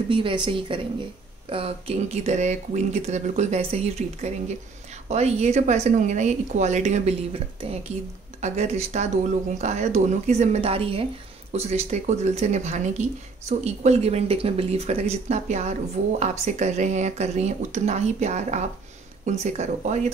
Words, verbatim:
भी वैसे ही करेंगे, किंग की तरह, क्वीन की तरह, बिल्कुल वैसे ही ट्रीट करेंगे। और ये जो पर्सन होंगे ना, ये इक्वालिटी में बिलीव रखते हैं कि अगर रिश्ता दो लोगों का है, दोनों की जिम्मेदारी है उस रिश्ते को दिल से निभाने की। So equal give and take में बिलीव करता है कि जितना प्यार वो आपसे कर रहे हैं या कर रही हैं, उतना ही प्यार आप उनसे करो। और ये